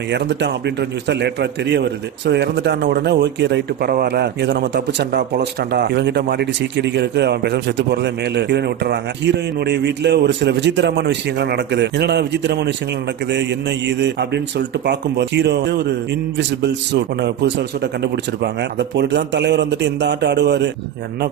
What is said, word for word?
இறந்துட்டான் அப்படின்ற நியூஸ் தான் லேட்டரா தெரிய வருது. சோ இறந்துட்டான உடனே ஓகே ரைட்டு பரவாயில்ல, ஏதோ நம்ம தப்பு சண்டா பொலஸ்டாண்டா இவங்கிட்ட மாட்டிட்டு சீக்கிரடிக்கிறதுக்கு அவன் பேசாம செத்து போறதே மேலு ஹீரோயின் விட்டுறாங்க. ஹீரோயினுடைய வீட்டுல ஒரு சில விசித்திரமான விஷயங்கள் நடக்குது. என்னடா விசித்திரமான விஷயங்கள் நடக்குது என்ன இது அப்படின்னு சொல்லிட்டு பார்க்கும்போது ஹீரோ ஒரு இன்விசிபிள் சூட் ஒன்னு புதுசா சூட்டை கண்டுபிடிச்சிருப்பாங்க. அதை போட்டுதான் தலைவர் வந்துட்டு எந்த ஆட்டு ஆடுவாரு. என்ன